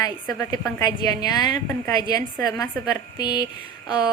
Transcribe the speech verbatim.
Nah, seperti pengkajiannya, pengkajian sama seperti uh,